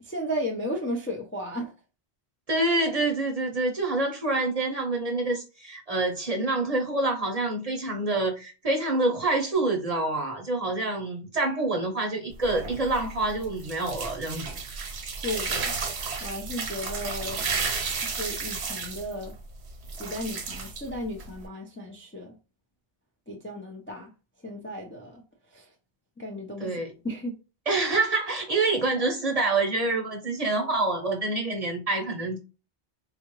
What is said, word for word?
现在也没有什么水花。对对对对对，就好像突然间他们的那个呃前浪推后浪，好像非常的非常的快速的，知道吗？就好像站不稳的话，就一个一个浪花就没有了这样子。对的，我还是觉得就以前的几代女团，四代女团嘛，还算是比较能打，现在的感觉都不行。因为你关注四代，我觉得如果之前的话，我我的那个年代可能